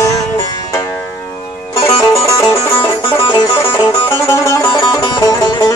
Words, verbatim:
(no speech)